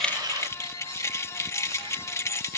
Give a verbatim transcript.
(no speech)